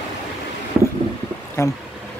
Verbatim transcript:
Come.